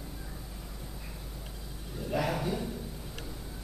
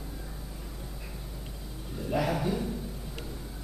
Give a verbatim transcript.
لاحظ